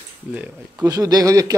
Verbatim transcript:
ले भाई कुछ देखो ये क्या